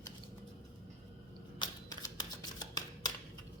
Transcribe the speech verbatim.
(no speech)